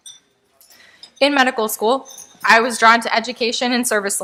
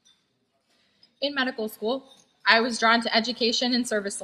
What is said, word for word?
In medical school, I was drawn to education and service